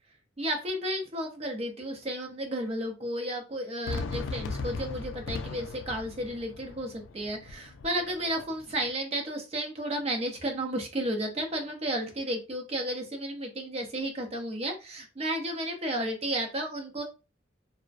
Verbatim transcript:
या फिर मैं इन्फॉर्म कर देती हूँ उस टाइम अपने घर वालों को या कोई अ, अपने फ्रेंड्स को जो मुझे पता है कि मेरे से काम से रिलेटेड हो सकते हैं। पर अगर मेरा फ़ोन साइलेंट है तो उस टाइम थोड़ा मैनेज करना मुश्किल हो जाता है, पर मैं प्रायोरिटी देखती हूँ कि अगर जैसे मेरी मीटिंग जैसे ही खत्म हुई है, मैं जो मेरे प्रायोरिटी ऐप है उनको